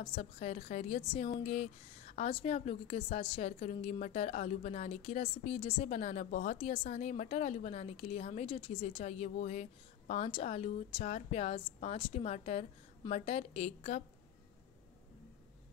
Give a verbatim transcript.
आप सब खैर खैरियत से होंगे। आज मैं आप लोगों के साथ शेयर करूंगी मटर आलू बनाने की रेसिपी, जिसे बनाना बहुत ही आसान है। मटर आलू बनाने के लिए हमें जो चीज़ें चाहिए वो है पाँच आलू, चार प्याज, पाँच टमाटर, मटर एक कप,